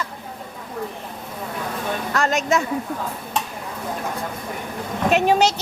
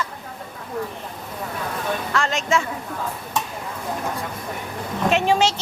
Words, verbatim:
Ah, like that. Can you make